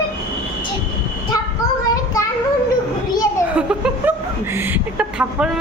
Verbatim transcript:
একটা থাপ্পড়